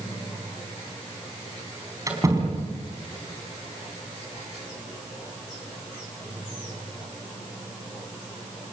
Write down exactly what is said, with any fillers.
(no speech)